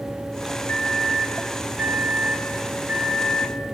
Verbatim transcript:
(no speech)